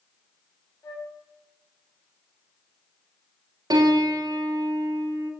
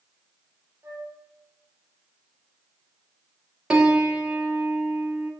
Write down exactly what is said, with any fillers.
(no speech)